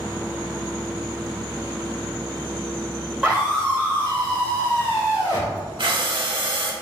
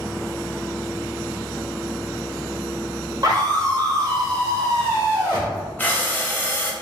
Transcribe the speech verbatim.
(no speech)